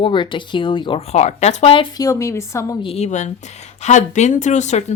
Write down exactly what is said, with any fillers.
forward to heal your heart. That's why I feel maybe some of you even have been through certain